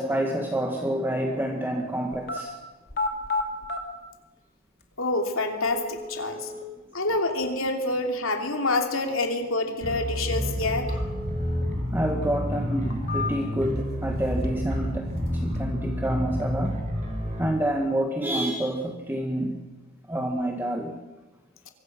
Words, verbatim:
spices are so vibrant and complex. Oh, fantastic choice. I love Indian food. Have you mastered any particular dishes yet? I've gotten pretty good at a decent chicken tikka masala, and I'm working on perfecting uh, my dal.